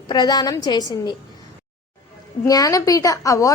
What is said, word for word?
ప్రదానం చేసింది. జ్ఞానపీఠ అవార్డు